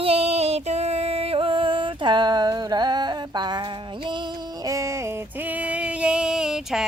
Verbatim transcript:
Nhi tu thờ lỡ bà nhi